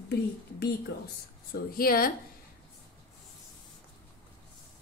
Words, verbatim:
B, B cross. So here